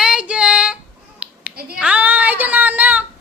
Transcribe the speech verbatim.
এই যে এই যে আও এই যে নাও নাও